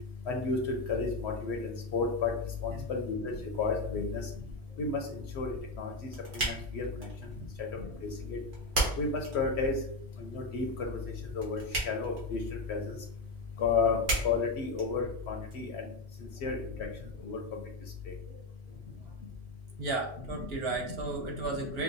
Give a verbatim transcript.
Fun used to encourage, motivate, and support, but responsible usage requires awareness. We must ensure technology supplements real connection instead of replacing it. We must prioritize you know, deep conversations over shallow digital presence, qua- quality over quantity, and sincere interaction over public display. Yeah, totally right. So it was a great